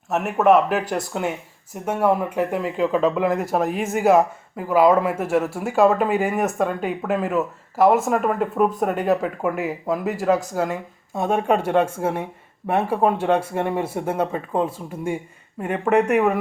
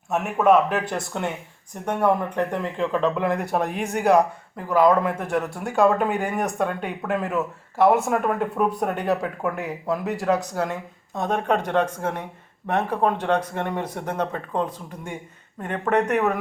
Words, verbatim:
అన్నీ కూడా అప్డేట్ చేసుకుని సిద్ధంగా ఉన్నట్లయితే మీకు యొక్క డబ్బులు అనేది చాలా ఈజీగా మీకు రావడం అయితే జరుగుతుంది. కాబట్టి మీరు ఏం చేస్తారంటే ఇప్పుడే మీరు కావాల్సినటువంటి ప్రూఫ్స్ రెడీగా పెట్టుకోండి. వన్ బి జిరాక్స్ కానీ, ఆధార్ కార్డ్ జిరాక్స్ కానీ, బ్యాంక్ అకౌంట్ జిరాక్స్ కానీ మీరు సిద్ధంగా పెట్టుకోవాల్సి ఉంటుంది. మీరు ఎప్పుడైతే ఇవి